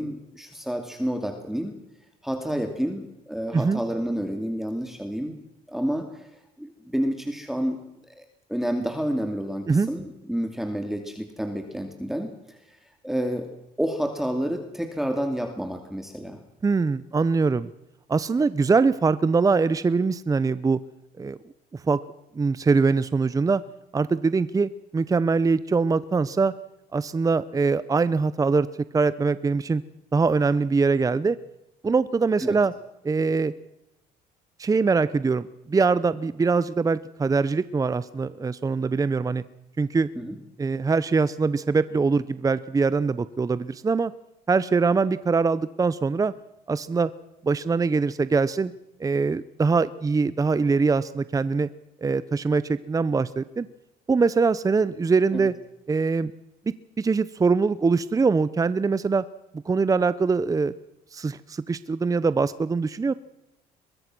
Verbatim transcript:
Şu saat şuna odaklanayım, hata yapayım, eee, Hı hı. hatalarımdan öğreneyim, yanlış alayım ama benim için şu an, eee, önem daha önemli olan Hı hı. kısım mükemmeliyetçilikten beklentimden, eee, o hataları tekrardan yapmamak mesela. Hımm, anlıyorum. Aslında güzel bir farkındalığa erişebilmişsin, hani, bu, eee, ufak, ımm, serüvenin sonucunda. Artık dedin ki mükemmeliyetçi olmaktansa aslında, eee, aynı hataları tekrar etmemek benim için daha önemli bir yere geldi. Bu noktada Evet. mesela, eee, şeyi merak ediyorum, bir arada bi birazcık da belki kadercilik mi var aslında, eee, sonunda bilemiyorum, hani, çünkü, Hı hı. eee, her şey aslında bir sebeple olur gibi belki bir yerden de bakıyor olabilirsin ama her şeye rağmen bir karar aldıktan sonra aslında başına ne gelirse gelsin, eee, daha iyi, daha ileriye aslında kendini, eee, taşımaya çektiğinden bahsettin. Bu mesela senin Evet. üzerinde, eee, bir bir çeşit sorumluluk oluşturuyor mu? Kendini mesela bu konuyla alakalı, eee, sıh sıkıştırdığını ya da baskıladığını düşünüyor